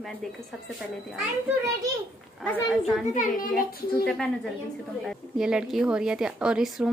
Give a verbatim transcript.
मैं देखा सबसे पहले तैयार अजान भी रेडी है, जूते पहनो जल्दी से तुम। ये लड़की हो रही है और इस रूम